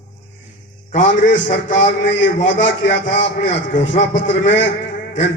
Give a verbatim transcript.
कांग्रेस सरकार ने ये वादा किया था अपने घोषणा पत्र में